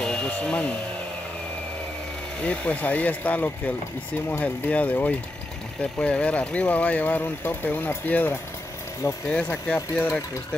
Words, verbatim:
Guzmán. Y pues ahí está lo que hicimos el día de hoy. Usted puede ver arriba va a llevar un tope, una piedra, lo que es aquella piedra que usted